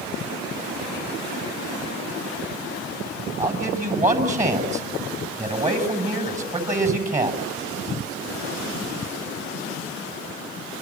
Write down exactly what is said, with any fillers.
I'll give you one chance. Get away from here as quickly as you can.